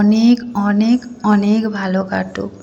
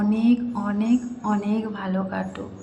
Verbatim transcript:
অনেক অনেক অনেক ভালো কাটুক।